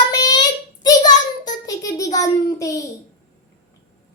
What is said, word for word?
দিগন্ত থেকে দিগন্তে।